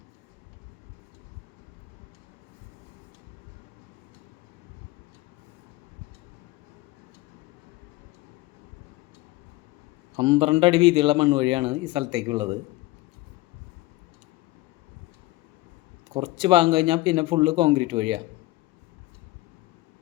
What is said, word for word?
പന്ത്രണ്ട് അടി വീതിയുള്ള മണ്ണുവഴിയാണ് ഈ സ്ഥലത്തേക്കുള്ളത്. കുറച്ച് ഭാഗം കഴിഞ്ഞാൽ പിന്നെ ഫുള്ള് കോൺക്രീറ്റ് വഴിയാണ്.